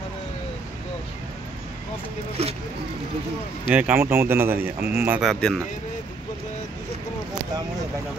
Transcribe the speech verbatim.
কামড় টামড় দেন না জানি মাথা দেন না